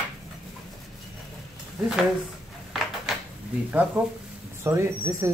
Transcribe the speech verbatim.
This is the peacock. Sorry, this is